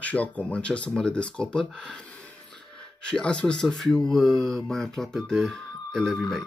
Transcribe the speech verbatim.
și acum încerc să mă redescoper și astfel să fiu mai aproape de elevii mei.